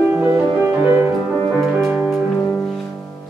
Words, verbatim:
(no speech)